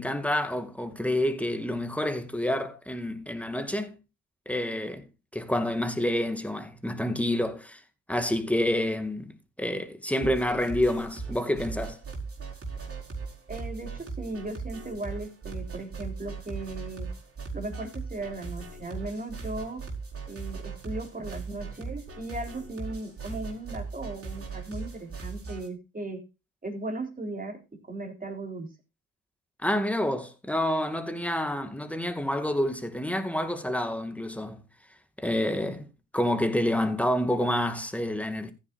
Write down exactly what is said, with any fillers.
encanta o, o cree que lo mejor es estudiar en, en la noche, eh, que es cuando hay más silencio, más, más tranquilo. Así que eh, siempre me ha rendido más. ¿Vos qué pensás? Eh, de hecho, sí, yo siento igual, este, por ejemplo, que lo mejor es estudiar en la noche. Al menos yo eh, estudio por las noches, y algo que yo, como un dato o un fact muy interesante, es que es bueno estudiar y comerte algo dulce. Ah, mira vos. No, no tenía, no tenía como algo dulce, tenía como algo salado incluso. Eh, como que te levantaba un poco más eh, la energía.